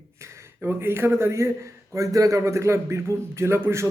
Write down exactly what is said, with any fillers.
এবং এইখানে দাঁড়িয়ে কয়েকদিন আগে আমরা দেখলাম বীরভূম জেলা পরিষদ